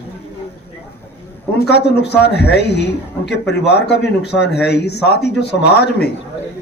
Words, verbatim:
उनका तो नुकसान है ही, उनके परिवार का भी नुकसान है ही, साथ ही जो समाज में